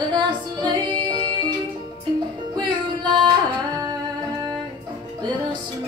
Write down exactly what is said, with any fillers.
Let us lay where we lie. Let us